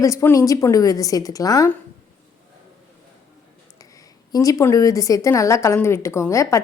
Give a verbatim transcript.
Table spoon இஞ்சி பூண்டு விழுது சேர்த்துக்கலாம். இஞ்சி பூண்டு விழுது சேர்த்து நல்லா கலந்து விட்டுக்கோங்க.